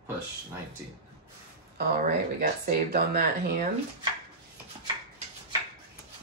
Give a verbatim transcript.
Push, nineteen. All right, we got saved on that hand.